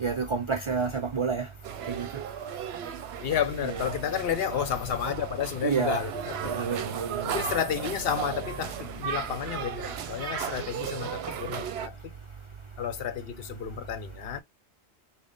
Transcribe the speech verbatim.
ya ke kompleksnya sepak bola ya kayak gitu. Iya benar. Kalau kita kan ngeliatnya oh sama-sama aja, padahal sebenarnya iya. enggak. Jadi strateginya sama tapi taktik di lapangannya beda. Soalnya kan strategi sama taktik. Taktik kalau strategi itu sebelum pertandingan,